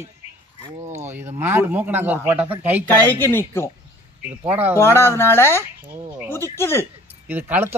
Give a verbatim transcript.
ஓ இது மாடு மூக்கனாக்க ஒரு போட்டா தான் கை கைக்கு நிக்கும். இது போடாத போடாதனால குதிக்குது. இது கழுத்து